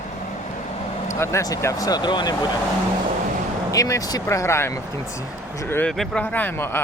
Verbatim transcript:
Одне життя, все, другого не буде. І ми всі програємо в кінці. Не програємо, а